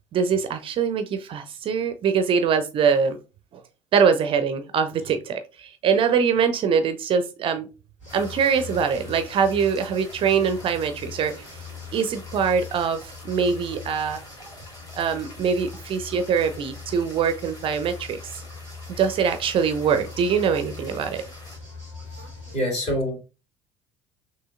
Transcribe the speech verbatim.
Does this actually make you faster? Because it was the that was the heading of the TikTok. And now that you mention it, it's just um, I'm curious about it. Like, have you have you trained on plyometrics, or is it part of maybe uh, um, maybe physiotherapy to work on plyometrics? Does it actually work? Do you know anything about it? Yeah, so